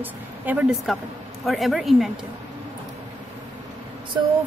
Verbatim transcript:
ever discovered or ever invented. So